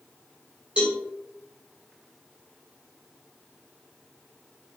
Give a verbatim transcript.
(no speech)